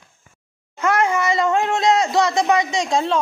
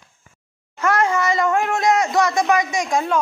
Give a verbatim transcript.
hai hai lo hai ro le do ta birthday kan lo